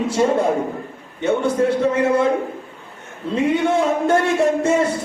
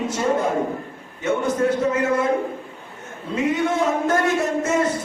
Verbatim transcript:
వాడు ఎవరు శ్రేష్టమైన వాడు? మీలో అందరికంటే